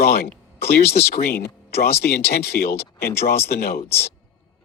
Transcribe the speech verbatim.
Drawing clears the screen, draws the intent field, and draws the nodes.